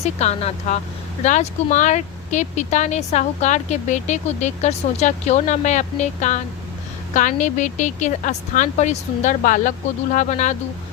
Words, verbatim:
से काना था। राजकुमार के पिता ने साहूकार के बेटे को देखकर सोचा, क्यों न मैं अपने कान काने बेटे के स्थान पर इस सुंदर बालक को दूल्हा बना दूं।